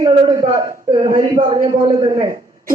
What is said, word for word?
ഹരി പറഞ്ഞ പോലെ തന്നെ